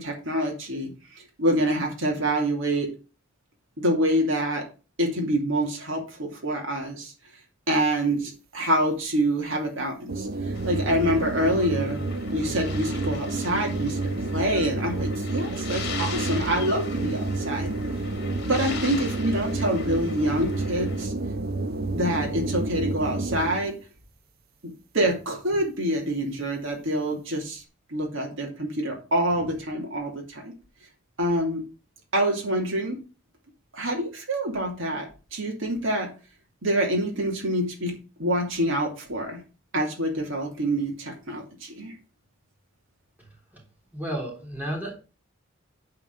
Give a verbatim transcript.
technology, we're going to have to evaluate the way that it can be most helpful for us and how to have a balance. Like I remember earlier, you said you used to go outside, you used to play, and I'm like, yes, that's awesome. I love to be outside. But I think if we don't tell really young kids that it's okay to go outside, there could be a danger that they'll just look at their computer all the time, all the time. Um, I was wondering, how do you feel about that? Do you think that there are any things we need to be watching out for as we're developing new technology? Well, now that